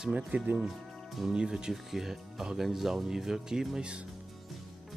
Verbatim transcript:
Que deu um, um nível, eu tive que organizar o nível aqui, mas